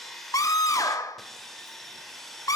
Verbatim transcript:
(no speech)